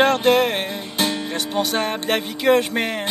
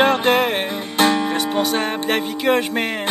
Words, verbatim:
De responsable de la vie que je mène.